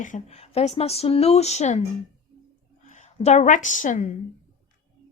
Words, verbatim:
Where is my solution? Direction.